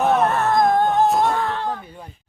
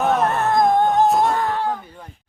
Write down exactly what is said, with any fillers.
Pemilihan.